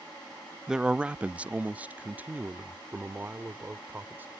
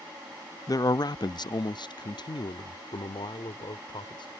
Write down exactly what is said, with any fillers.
There are rapids almost continually from a mile above Prophet's Fall.